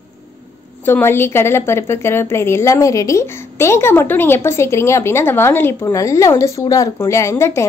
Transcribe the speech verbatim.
So மல்லி, கடலைப்பருப்பு, கருவேப்பிலை இது எல்லாமே ரெடி. தேங்காய் மட்டும் நீங்கள் எப்போ சேர்க்குறீங்க அப்படின்னா அந்த வானொலி இப்போ நல்லா வந்து சூடாக இருக்கும் இல்லையா, இந்த டைம்